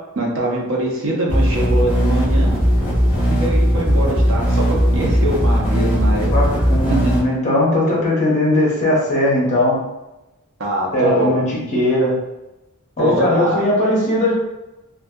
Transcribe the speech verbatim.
Natal em Aparecida, mas chegou lá de manhã e ele foi embora de tarde só para conhecer o mar mesmo na época. Então, então tá pretendendo descer a serra, então. Ah, Serra da Mantiqueira. Esse anúncio em Aparecida